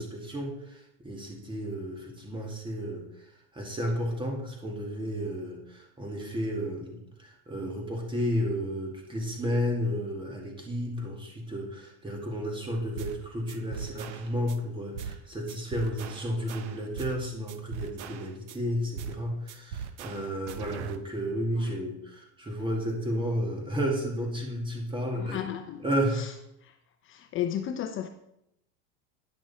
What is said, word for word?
inspection et c'était, heu, effectivement assez, heu, assez important parce qu'on devait, heu, en effet, heu heu, reporter, heu, toutes les semaines, heu, à l'équipe. Ensuite, heu, les recommandations, elles devaient être clôturées assez rapidement pour, heu, satisfaire aux exigences du régulateur, sinon après il y a des pénalités et cetera. Heu, voilà donc heu, oui, oui, Ouais. je je vois exactement, heu, ce dont tu tu parles. Heu Et du coup, toi, ça f